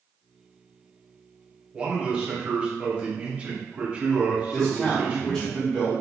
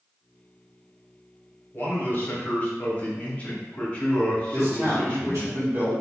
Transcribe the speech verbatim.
One of the centers of the ancient Quichua This town, which civilization had been built